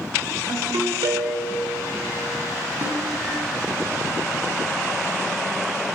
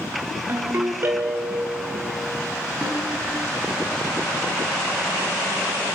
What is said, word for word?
(no speech)